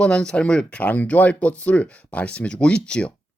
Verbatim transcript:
선한 삶을 강조할 것을 말씀해주고 있지요.